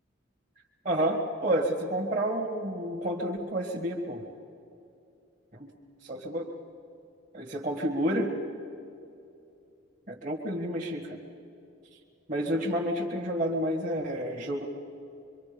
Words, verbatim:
Aham. Pô, é só você comprar um controle com U S B, pô. Só você, bot- aí você configura, é tranquilo de mexer, cara. Mas ultimamente eu tenho jogado mais é, jogo